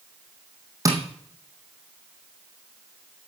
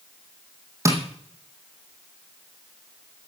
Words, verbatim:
(no speech)